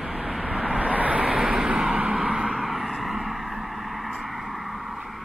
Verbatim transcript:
(no speech)